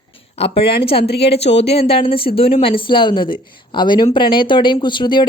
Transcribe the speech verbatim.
അപ്പോഴാണ് ചന്ദ്രികയുടെ ചോദ്യം എന്താണെന്ന് സിദ്ധുവിന് മനസ്സിലാവുന്നത്. അവനും പ്രണയത്തോടെയും കുസൃതിയോടെയും